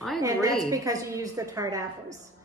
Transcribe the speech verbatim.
I agree. And that's because you use the tart apples.